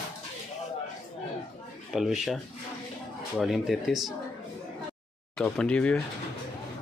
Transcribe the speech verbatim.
पलविशा volume तैंतीस का open review है।